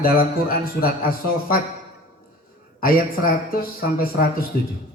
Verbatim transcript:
dalam Quran surat As-Saffat ayat seratus sampai seratus tujuh.